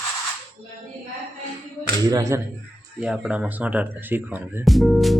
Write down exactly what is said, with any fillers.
હીરા છે ને એ આપણામાં સોંટાડતા શીખવાનું છે.